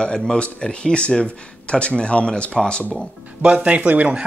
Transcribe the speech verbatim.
and most adhesive touching the helmet as possible. But thankfully we don't